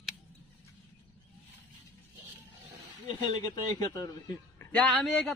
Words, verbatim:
আমি